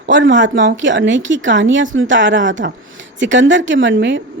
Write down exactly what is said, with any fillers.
और महात्माओं की अनेक ही कहानियाँ सुनता आ रहा था। सिकंदर के मन में